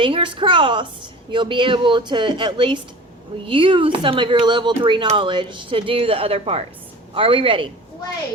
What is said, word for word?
Fingers crossed, you'll be able to at least use some of your level three knowledge to do the other parts. Are we ready? Wait.